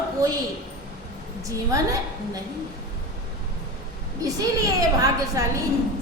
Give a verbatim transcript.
कोई जीवन नहीं। इसीलिए ये भाग्यशाली